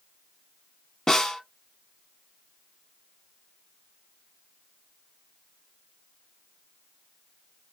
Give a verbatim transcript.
(no speech)